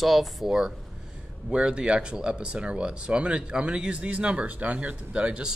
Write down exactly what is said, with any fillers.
solve for where the actual epicenter was. So I'm gonna I'm gonna use these numbers down here that I just